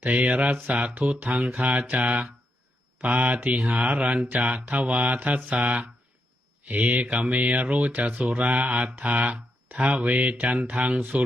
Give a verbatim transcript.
เตรัสสะทุทังคาจาปาติหารัญจะทวาทัสสะเอกเมรุจสุราอัฏฐาทะเวจันทังสุ